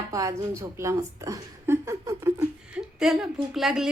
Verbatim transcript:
अजून झोपला मस्त. त्याला भूक लागली